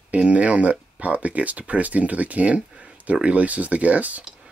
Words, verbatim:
in now on that part that gets depressed into the can that releases the gas.